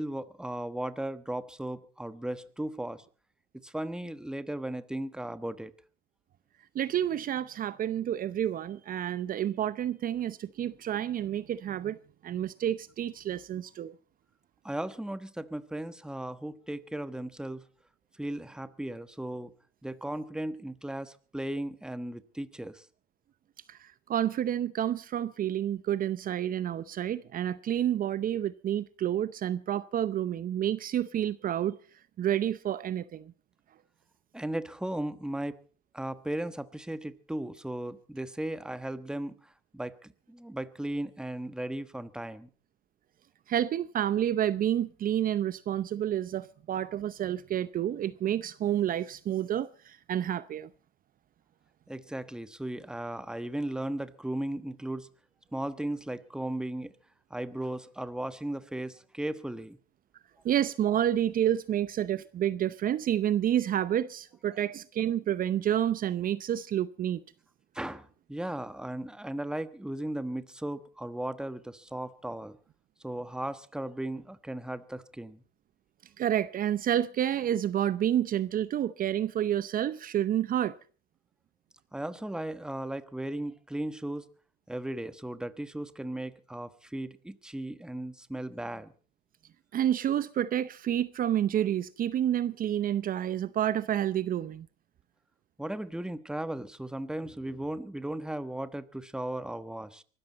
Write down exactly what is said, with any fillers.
uh, water, drop soap, or brush too fast. It's funny later when I think uh, about it. Little mishaps happen to everyone, and the important thing is to keep trying and make it habit, and mistakes teach lessons too. I also noticed that my friends uh, who take care of themselves feel happier, so they're confident in class, playing, and with teachers. Confidence comes from feeling good inside and outside, and a clean body with neat clothes and proper grooming makes you feel proud, ready for anything. And at home, my uh, parents appreciate it too, so they say I help them by by clean and ready for time. Helping family by being clean and responsible is a part of a self care too. It makes home life smoother and happier. Exactly. So uh, I even learned that grooming includes small things like combing eyebrows or washing the face carefully. Yes, small details makes a dif- big difference. Even these habits protect skin, prevent germs, and makes us look neat. Yeah, and, and I like using the mid soap or water with a soft towel. So harsh scrubbing uh, can hurt the skin. Correct. And self care is about being gentle too. Caring for yourself shouldn't hurt. I also like uh, like wearing clean shoes every day. So dirty shoes can make our feet itchy and smell bad. And shoes protect feet from injuries. Keeping them clean and dry is a part of a healthy grooming. What about during travel? So sometimes we won't we don't have water to shower or wash.